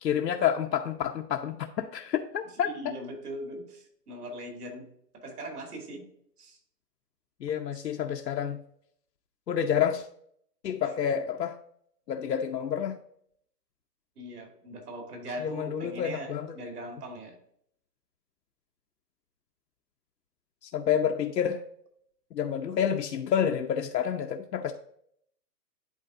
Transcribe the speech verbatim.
kirimnya ke empat empat empat empat. Iya betul tuh, nomor legend. Sampai sekarang masih sih. Iya masih sampai sekarang. Udah jarang sih pakai apa ganti-ganti nomor lah. Iya, udah kalau kerjaan zaman dulu tuh enak banget. Biar gampang ya. Sampai berpikir zaman dulu kayak lebih simpel daripada sekarang deh, tapi kenapa